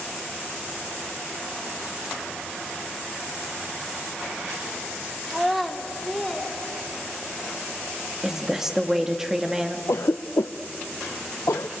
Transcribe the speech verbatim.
Is this the way to treat a man?